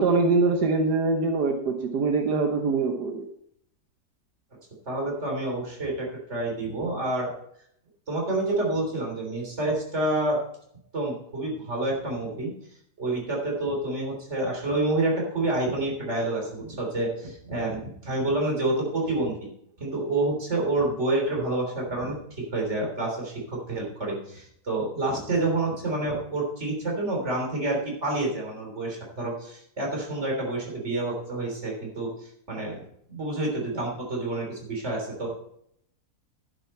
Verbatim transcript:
তো অনেকদিন ধরে সেকেন্ড সিজনের জন্য ওয়েট করছি, তুমি দেখলে হয়তো তুমিও করবে। আচ্ছা, তাহলে তো আমি অবশ্যই এটাকে ট্রাই দিব। আর তোমাকে আমি যেটা বলছিলাম যে মিসফাইটসটা তো খুবই ভালো একটা মুভি। ওইটাতে তো তুমি হচ্ছে আসলে ওই মুভির একটা খুবই আইকনিক একটা ডায়লগ আছে, বুঝছো? যে আহ, আমি বললাম না যে ও তো প্রতিবন্ধী, কিন্তু ও হচ্ছে ওর বইয়ের ভালোবাসার কারণে ঠিক হয়ে যায়, প্লাস ওর শিক্ষককে হেল্প করে। তো লাস্টে যখন হচ্ছে মানে ওর চিকিৎসার জন্য ও গ্রাম থেকে আর কি পালিয়ে যায়, মানে ওর বইয়ের সাথে, ধরো এত সুন্দর একটা বইয়ের সাথে বিয়ে হতে হয়েছে, কিন্তু মানে বুঝোই তো যে দাম্পত্য জীবনের কিছু বিষয় আছে। তো